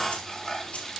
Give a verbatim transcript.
(no speech)